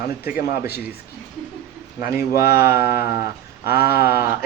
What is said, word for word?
নানির থেকে মা বেশি রিস্কি। নানি ওয়া আ